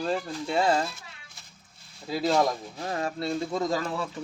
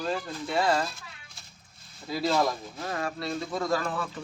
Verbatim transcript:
Ready হওয়া লাগবে। হ্যাঁ, আপনি কিন্তু গরু ধারণা